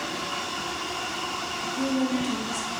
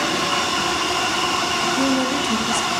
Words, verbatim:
You will be